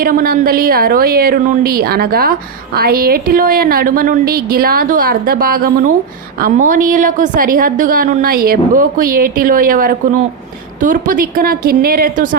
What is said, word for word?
తీరమునందలి అరోయేరు నుండి అనగా ఆ ఏటిలోయ నడుమ నుండి గిలాదు అర్ధభాగమును అమ్మోనీయులకు సరిహద్దుగానున్న ఎబ్బోకు ఏటిలోయ వరకును తూర్పు దిక్కున కిన్నెరెతు